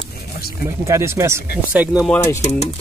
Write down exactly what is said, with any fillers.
Como é que um cara desse começa, consegue namorar isso?